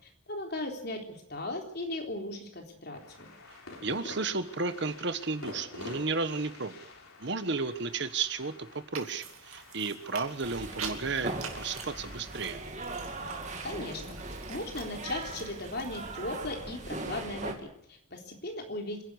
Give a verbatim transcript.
Помогают снять усталость или улучшить концентрацию. Я вот слышал про контрастный душ, но ни разу не пробовал. Можно ли вот начать с чего-то попроще? И правда ли он помогает просыпаться быстрее? Конечно, можно начать с чередования теплой и прохладной воды, постепенно увеличивать